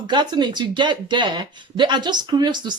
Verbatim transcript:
gotten it, you get there, they are just curious to